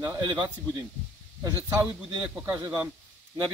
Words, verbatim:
na elewacji budynku. Także cały budynek pokażę Wam